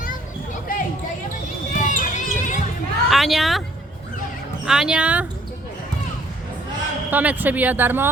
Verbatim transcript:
Ania? Ania? Tomek przebija darmo.